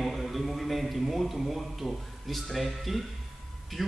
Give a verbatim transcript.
dei movimenti molto molto ristretti, più